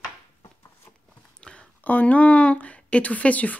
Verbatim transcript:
Oh non, étouffée sous,